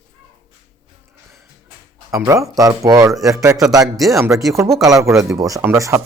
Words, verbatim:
আমরা তারপর একটা একটা দাগ দিয়ে আমরা কি করব কালার করে দিব। আমরা সাত